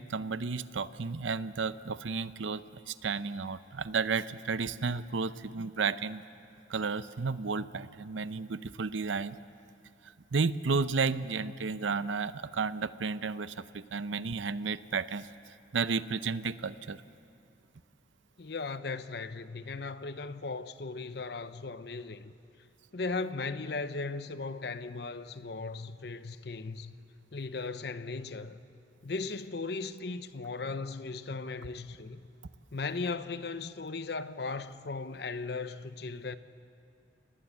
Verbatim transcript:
somebody is talking and the African clothes standing out. And the red traditional clothes in bright in colors, you know, bold pattern, many beautiful designs. They clothes like Gente, Grana, Akanda print and West Africa and many handmade patterns that represent a culture. Yeah, that's right, Ritik. And African folk stories are also amazing. They have many legends about animals, gods, spirits, kings, leaders, and nature. These stories teach morals, wisdom, and history. Many African stories are passed from elders to children